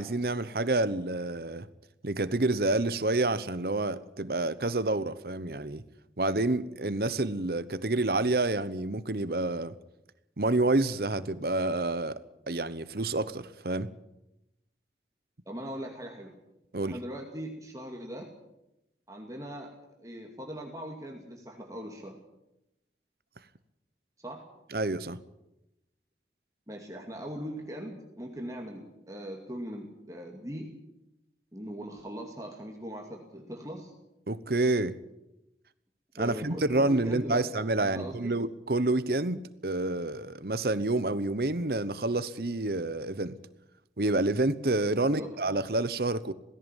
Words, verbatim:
عايزين نعمل حاجة ل- لكاتيجوريز أقل شوية عشان اللي هو تبقى كذا دورة، فاهم يعني. وبعدين الناس الكاتيجوري العالية يعني ممكن يبقى ماني وايز هتبقى يعني فلوس أكتر، فاهم. طب انا اقول لك حاجه حلوه. احنا قولي. دلوقتي الشهر ده عندنا إيه، فاضل اربع ويكند، لسه احنا في اول الشهر، صح؟ أيوة صح. ماشي، احنا اول ويك اند ممكن نعمل تورنمنت دي ونخلصها خميس جمعه سبت تخلص. أوكي، أنا تاني فهمت الرن اللي ويك أنت عايز لا، تعملها، فهمت يعني قصدي؟ كل كل ويك إند مثلا يوم أو يومين نخلص فيه ايفنت، ويبقى الايفنت راننج بالظبط. على خلال الشهر كله.